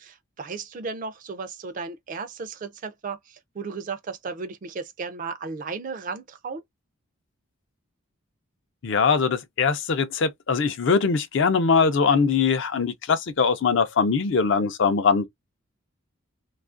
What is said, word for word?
Weißt du denn noch so, was so dein erstes Rezept war, wo du gesagt hast: „Da würde ich mich jetzt gern mal alleine rantrauen?“ Ja, also das erste Rezept also, ich würde mich gerne mal so an die an die Klassiker aus meiner Familie langsam ran